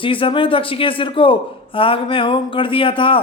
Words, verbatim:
उसी समय दक्षिकेसर को आग में होम कर दिया था।